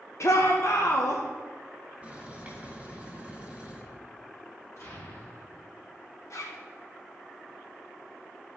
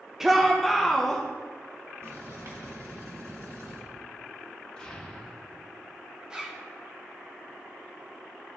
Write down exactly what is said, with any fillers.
Come on!